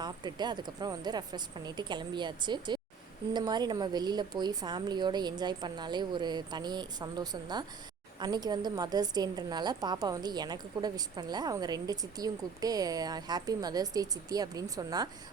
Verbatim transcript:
சாப்பிட்டுட்டு அதுக்கப்புறம் வந்து ரெஃப்ரெஷ் பண்ணிவிட்டு கிளம்பியாச்சு. இந்த மாதிரி நம்ம வெளியில் போய் ஃபேமிலியோடு என்ஜாய் பண்ணாலே ஒரு தனி சந்தோஷம்தான். அன்றைக்கி வந்து மதர்ஸ் டேன்றனால பாப்பா வந்து எனக்கு கூட விஷ் பண்ணல, அவங்க ரெண்டு சித்தியும் கூப்பிட்டு ஹாப்பி மதர்ஸ் டே சித்தி அப்படின்னு சொன்னால்